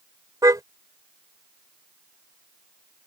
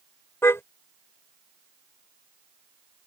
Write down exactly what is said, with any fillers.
(no speech)